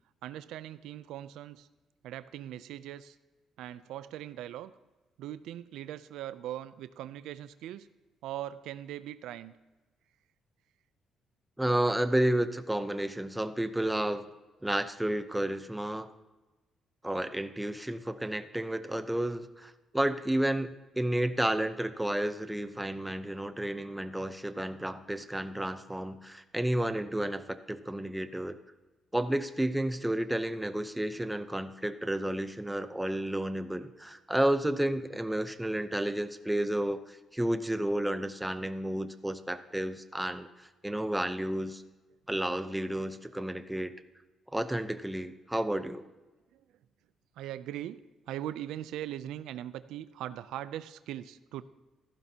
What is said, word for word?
Understanding team concerns, adapting messages, and fostering dialogue. Do you think leaders were born with communication skills or can they be trained? Uh, I believe it's a combination. Some people have natural charisma or intuition for connecting with others, but even innate talent requires refinement. You know, training, mentorship, and practice can transform anyone into an effective communicator. Public speaking, storytelling, negotiation, and conflict resolution are all learnable. I also think emotional intelligence plays a huge role. Understanding moods, perspectives, and you know values allows leaders to communicate authentically. How about you? I agree. I would even say listening and empathy are the hardest skills to